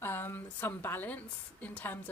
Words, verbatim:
um, some balance in terms of